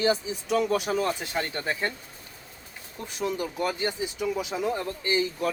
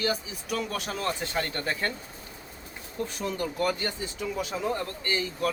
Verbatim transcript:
gorgeous stone বসানো আছে শাড়িটা, দেখেন খুব সুন্দর গর্জিয়াস স্টোন বসানো এবং এই